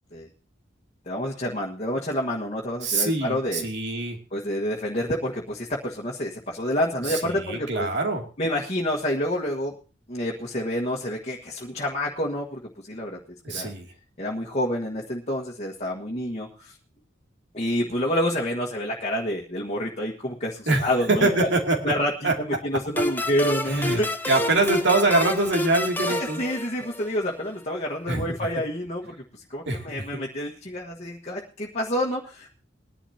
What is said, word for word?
Sí. Te vamos a echar mano, te vamos a echar la mano, no te vas a tirar el paro Sí, de, sí. pues, de de defenderte porque, pues, sí, esta persona se se pasó de lanza, ¿no? Y aparte Sí, porque, pues, claro. me imagino, o sea, y luego luego, eh, pues, se ve, ¿no? Se ve que que es un chamaco, ¿no? Porque, pues sí, la verdad es que era Sí. era muy joven en este entonces, él estaba muy niño. Y, pues, luego luego se ve, ¿no? Se ve la cara de del morrito ahí como que asustado, ¿no? La ratita metiéndose en un agujero, ¿no? Que apenas estabas agarrando señal, mi querido. Sí, sí, sí, pues te digo, o sea, apenas me estaba agarrando el Wi-Fi ahí, ¿no? Porque, pues, como que me me metí en chingas así, ¿qué pasó, no?